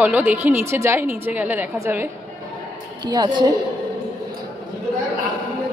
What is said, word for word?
চলো দেখি নিচে যাই, নিচে গেলে দেখা যাবে কি আছে।